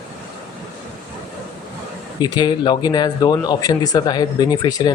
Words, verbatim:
इथे log in as दोन option दिसत आहेत, बेनिफिशियरी